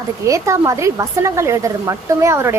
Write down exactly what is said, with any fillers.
அதுக்கு ஏத்த மாதிரி வசனங்கள் எழுதுறது மட்டுமே அவருடைய